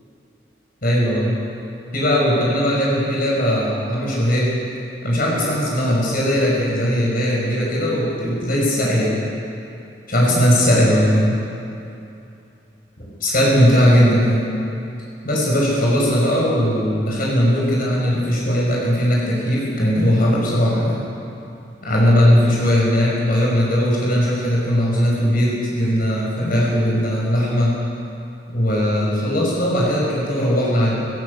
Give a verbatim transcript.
ايوه. في بقى والدومينه بقى اللي هي بيبقى فيه لعبه هامش وهيك، انا مش عارف بصراحه اسمها، بس هي دايره ك- زي دايره كبيره كده وبت- زي الساقيه كده، مش عارف اسمها الساقيه ولا ايه، بس كانت ممتعه جدا يعني. بس يا باشا خلصنا بقى ودخلنا المول كده، قعدنا نلف شويه بقى، كان في هناك تكييف، كان الجو حر بصراحه يعني. قعدنا بقى نلف شويه هناك، غيرنا جو، واشترينا شويه حاجات كنا عاوزينها في البيت، جبنا فراخ وجبنا لحمه، وخلصنا وبعد كده ركبنا وروحنا عادي.